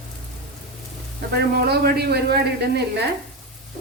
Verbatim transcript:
അപ്പോൾ മുളക് പൊടി ഒരുപാട് ഇടുന്നില്ല.